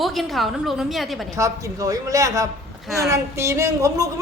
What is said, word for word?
โอ้กินข้าวน้ำลูกน้ำเมียที่บัดนี้ครับกินข้าวยังมาแรงครับเมื่อนั้นตีหนึ่งผมลุก